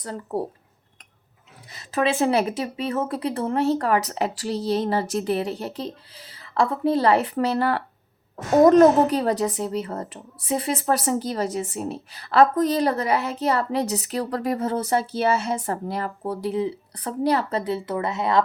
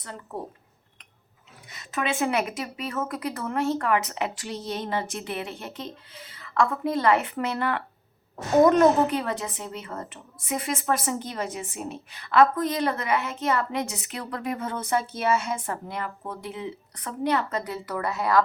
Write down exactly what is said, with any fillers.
सन को थोड़े से नेगेटिव भी हो, क्योंकि दोनों ही कार्ड्स एक्चुअली ये एनर्जी दे रही है कि आप अपनी लाइफ में ना और लोगों की वजह से भी हर्ट हो, सिर्फ इस पर्सन की वजह से नहीं। आपको ये लग रहा है कि आपने जिसके ऊपर भी भरोसा किया है सबने आपको दिल सबने आपका दिल तोड़ा है। आप